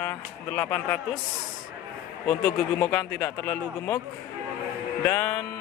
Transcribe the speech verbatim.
delapan ratus untuk kegemukan tidak terlalu gemuk dan